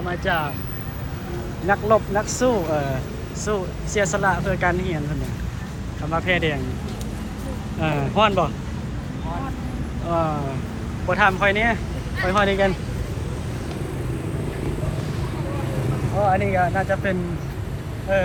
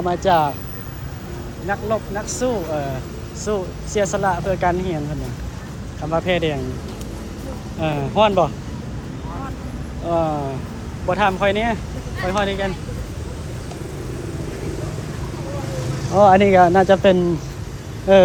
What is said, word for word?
มาจากนักรบนักสู้เอ่อสู้เสียสละเพื่อการเฮียนคนนี้คำว่าเพศแดงเอ่อฮ้อนบ่ฮ้อนเอ่อบ่ทำค่อยนี้ค่อยฮ้อนดีกันอ๋ออันนี้ก็น่าจะเป็น